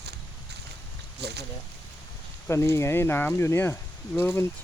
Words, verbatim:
ลงแค่นี้ก็นี่ไงน้ำอยู่เนี่ยเรือมัน